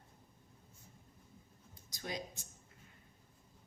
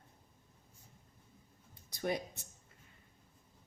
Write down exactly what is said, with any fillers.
Twit.